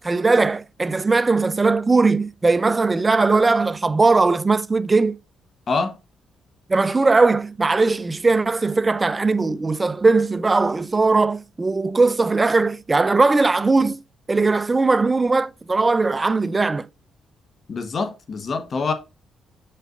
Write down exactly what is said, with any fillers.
خلي بالك، انت سمعت مسلسلات كوري زي مثلا اللعبه اللي هو لعبه الحبار او اللي اسمها سكويد جيم؟ اه ده مشهوره قوي، معلش مش فيها نفس الفكره بتاع الانمي وسسبنس بقى واثاره وقصه في الاخر؟ يعني الراجل العجوز اللي كانوا يحسبوه مجنون ومات طلع هو اللي عامل اللعبه. بالظبط بالظبط. هو